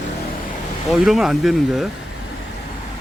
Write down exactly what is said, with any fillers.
어, 이러면 안 되는데.